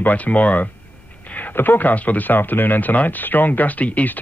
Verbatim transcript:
by tomorrow. The forecast for this afternoon and tonight, strong gusty east